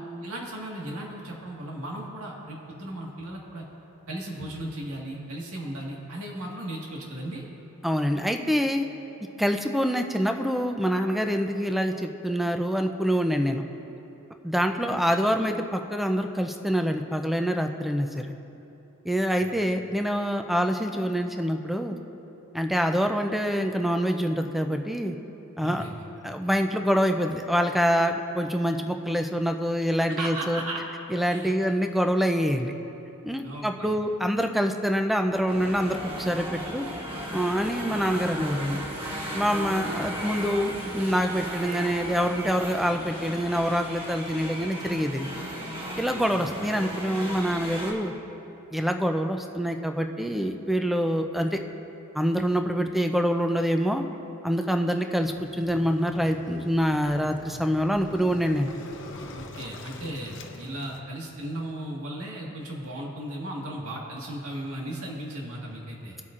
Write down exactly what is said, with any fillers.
ఇలాంటి సమయంలో ఇలాంటివి చెప్పడం వల్ల మనం కూడా రేపు పొద్దున మన పిల్లలకు కూడా కలిసి భోజనం చేయాలి, కలిసే ఉండాలి అనేవి మాత్రం నేర్చుకోవచ్చు కదండీ! అవునండి. అయితే ఈ కలిసిపోన్న చిన్నప్పుడు మా నాన్నగారు ఎందుకు ఇలాగ చెప్తున్నారు అనుకునేవాడినండి నేను. దాంట్లో ఆదివారం అయితే పక్కాగా అందరూ కలిసి తినాలండి. పగలైనా, రాత్రైనా సరే. ఏ అయితే నేను ఆలోచించేవాడినండి చిన్నప్పుడు. అంటే ఆదివారం అంటే ఇంక నాన్ వెజ్ ఉంటది కాబట్టి ఆహ్, అవునండి. మా ఇంట్లో గొడవ అయిపోద్ది. వాళ్ళకా కొంచెం మంచి ముక్కలేసో, నాకు ఇలాంటియేసో, ఇలాంటియన్నీ గొడవలయ్యేయండి. హ్మ్. అప్పుడు ఓకే. అందరూ కలిసి తినండి, అందరూ ఉండండి, అందరికి ఒకసారే పెట్టు ఆహ్, అని మా నాన్నగారు అనేవారండి. మా అమ్మ ఆహ్, ముందు నాకు పెట్టేయడం గాని, ఎవరుంటే ఎవరికి ఆళ్ళకి పెట్టేయడం గాని, ఎవరు ఆకలైతే ఆళ్ళు తినేయడం గాని జరిగేదండి. ఇలా గొడవలొస్తాయి. నేను అనుకునేవాడిని మా నాన్నగారు ఇలా గొడవలొస్తున్నాయి కాబట్టి వీళ్ళు అంటే అందరున్నప్పుడు పెడితే ఏ గొడవలు ఉండదేమో, అందుకు అందరిని కలిసి కూర్చొని తినమంటున్నారు రై నా రాత్రి సమయంలో అనుకునేవాడినండి నేను. ఓకే. అంటే ఇలా కలిసి తినడం వల్లే కొంచెం బావుంటుందేమో, అందరం బాగా కలిసి ఉంటామేమో అనేసి అనిపించేది మాట మీకైతే.